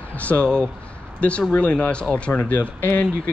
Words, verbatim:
So this is a really nice alternative, and you can